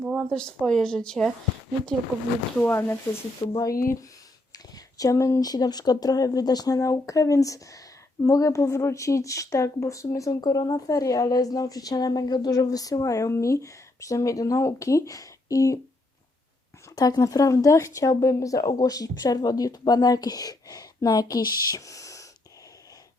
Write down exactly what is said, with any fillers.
bo mam też swoje życie, nie tylko wirtualne przez YouTube'a i chciałabym się na przykład trochę wydać na naukę, więc mogę powrócić, tak, bo w sumie są koronaferie, ale z nauczycielem mega dużo wysyłają mi, przynajmniej do nauki i tak naprawdę chciałbym ogłosić przerwę od YouTube'a na jakieś, na jakieś